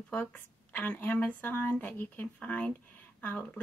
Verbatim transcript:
books on Amazon that you can find. I'll